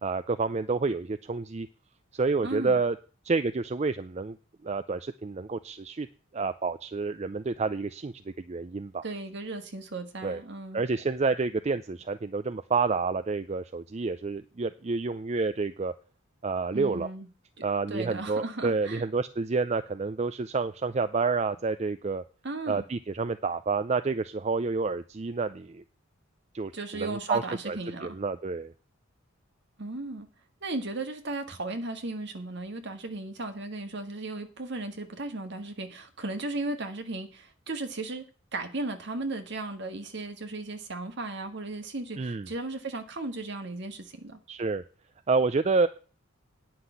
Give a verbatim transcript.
啊，各方面都会有一些冲击。所以我觉嗯。得这个就是为什么能呃，短视频能够持续，呃，保持人们对它的一个兴趣的一个原因吧。对，一个热情所在，对，而嗯。且现在这个电子产品都这么发达了，这个手机也是越越用越这个，呃，溜了。嗯，对呃，你对的。很多对，你很多时间呢，可能都是上上下班儿啊，在这个，呃，嗯。地铁上面打发，那这个时候又有耳机，那你就只就是用刷能掏出短视短视频了。频了，对。嗯，那你觉得就是大家讨厌它是因为什么呢？因为短视频像我前面跟你说，其实也有一部分人其实不太喜欢短视频，可能就是因为短视频就是其实改变了他们的这样的一些就是一些想法呀，或者一些兴趣，其嗯。实他们是非常抗拒这样的一件事情的。是，呃，我觉得